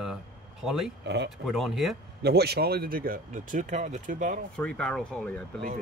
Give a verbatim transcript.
uh, Holly uh-huh. to put on here. Now, which Holly did you get? The two car, the two barrel? Three barrel Holly, I believe. Oh.